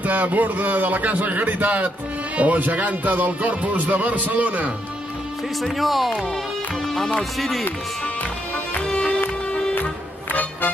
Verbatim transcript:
Burda de la Casa Caritat o geganta del Corpus de Barcelona. Sí senyor, amb els ciris.